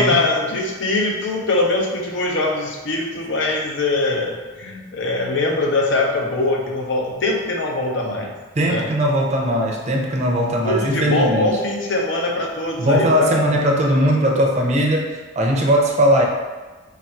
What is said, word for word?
De espírito, pelo menos continue jogos de espírito, mas é, é, lembro dessa época boa que não volta, tempo que não volta mais. Tempo né? que não volta mais, tempo que não volta mais. Tudo de bom, bom fim de semana para todos. Bom final de semana para todo mundo, para tua família. A gente volta a se falar.